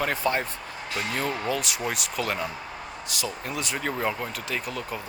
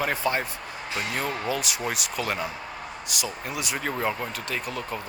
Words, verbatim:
twenty-five, the new Rolls-Royce Cullinan. So in this video we are going to take a look of